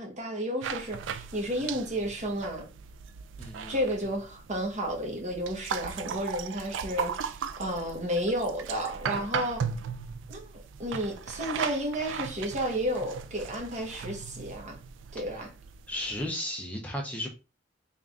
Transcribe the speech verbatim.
很大的优势是你是应届生啊，这个就很好的一个优势啊，很多人他是呃没有的。然后你现在应该是学校也有给安排实习啊，对吧？实习它其实